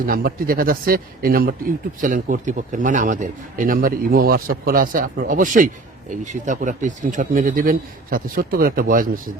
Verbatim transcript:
নাম্বারটি দেখা যাচ্ছে এই নাম্বারটি ইউটিউব চ্যানেল কর্তৃপক্ষের মানে আমাদের এই নাম্বারে ইমো হোয়াটসঅ্যাপ খোলা আছে। আপনারা অবশ্যই এই সীতাপুর একটা স্ক্রিনশট মেরে দিবেন, সাথে ছোট্ট করে একটা ভয়েস মেসেজ